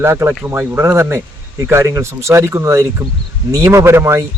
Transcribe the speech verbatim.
ജില്ലാ കളക്ടറുമായി ഉടനെ തന്നെ ഈ കാര്യങ്ങൾ സംസാരിക്കുന്നതായിരിക്കും. നിയമപരമായി